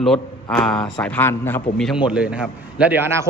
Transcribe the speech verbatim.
รถอ่าสายพานนะครับผมมีทั้งหมดเลยนะครับแล้วเดี๋ยวอนาคต